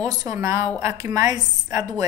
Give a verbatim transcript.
emocional, a que mais adoece.